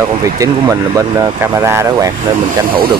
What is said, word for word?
Công việc chính của mình là bên camera đó các bạn, nên mình tranh thủ được